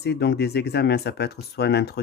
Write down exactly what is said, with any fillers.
Donc des examens, ça peut être soit une introduction